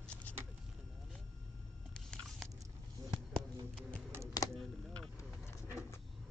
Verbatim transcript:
(no speech)